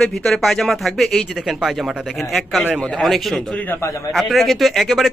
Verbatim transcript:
ভিতরে পায়জামা থাকবে। এই যে দেখেন পায়জামাটা দেখেন এক কালারের মধ্যে অনেক সুন্দর, আপনারা কিন্তু একেবারে